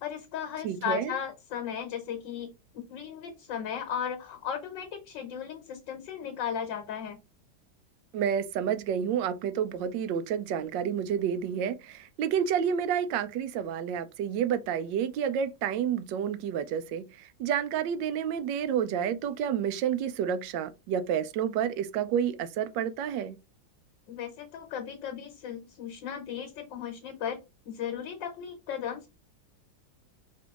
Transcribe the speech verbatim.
और इसका हल ठीक है। साझा समय जैसे कि ग्रीनविच समय और ऑटोमेटिक शेड्यूलिंग सिस्टम से निकाला जाता है। मैं समझ गई हूँ, आपने तो बहुत ही रोचक जानकारी मुझे दे दी है। लेकिन चलिए मेरा एक आखिरी सवाल है आपसे, ये बताइए कि अगर टाइम ज़ोन की वजह से जानकारी देने में देर हो जाए, तो क्या मिशन की सुरक्षा या फैसलों पर इसका कोई असर पड़ता है? वैसे तो कभी-कभी सूचना देर से पहुंचने पर जरूरी तकनीक कदम